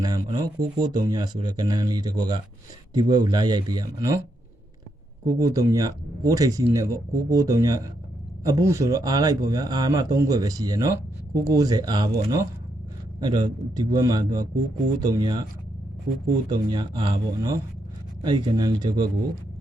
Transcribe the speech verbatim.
နော်ကိုကိုသုံးညဆိုတဲ့ကဏ္ဍလေးတစ်ခုကဒီဘက်ကိုလာရိုက်ပေးရမှာနော်ကိုကိုသုံးညကိုထိပ်စီးနဲ့ပေါ့ကိုကိုသုံးညအပူဆိုတော့အားလိုက်ပေါ့ဗျာအားမှသုံးခွက်ပဲရှိတယ်နော်ကိုကိုဆယ်အားပေါ့နော်အဲ့တော့ဒီဘက်မှာသူကကိုကိုသုံးညကိုကိုသုံးညအားပေါ့နော်အဲ့ဒီကဏ္ဍလေးတစ်ခုကို